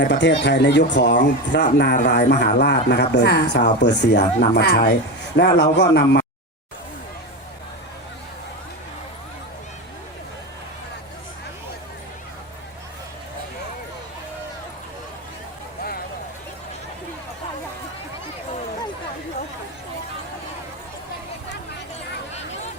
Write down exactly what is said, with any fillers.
ในประเทศไทยในยุคของพระนารายณ์มหาราชนะครับโดยชาวเปอร์เซียนำมาใช้และเราก็นำมา